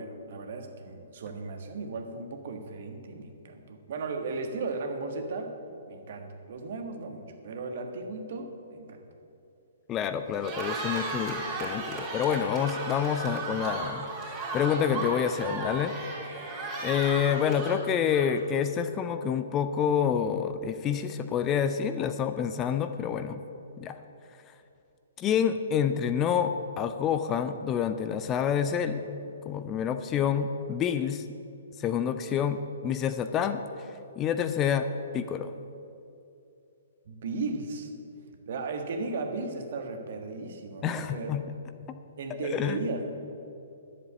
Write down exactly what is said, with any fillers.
La verdad es que su animación igual fue un poco diferente y me encantó. Bueno, el, el estilo de Dragon Ball Z me encanta. Los nuevos no mucho, pero el antiguito me encanta. Claro, claro, te gusta mucho el, el antiguo. Pero bueno, vamos, vamos a, con la pregunta que te voy a hacer, ¿vale? Eh, bueno, creo que, que esta es como que un poco difícil, se podría decir, la he estado pensando, pero bueno, ya. ¿Quién entrenó a Gohan durante la saga de Cell? Como primera opción, Bills, segunda opción, mister Satan y la tercera, Piccolo. Bills. El que diga Bills está re perdidísimo. En teoría.